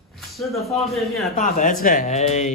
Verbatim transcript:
吃的方便面、大白菜，哎。